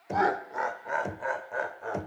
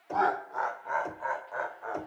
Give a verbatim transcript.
(no speech)